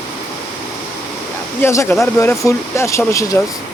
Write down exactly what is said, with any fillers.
Yaza kadar böyle full ders çalışacağız.